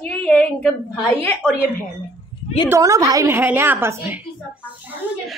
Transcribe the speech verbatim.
ये ये इनका भाई है और ये बहन है, ये दोनों भाई बहन है आपस में।